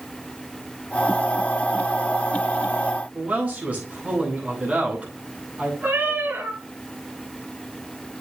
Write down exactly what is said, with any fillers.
While she was pulling of it out, I